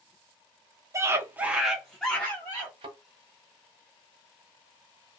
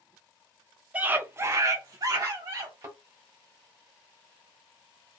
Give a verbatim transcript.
(no speech)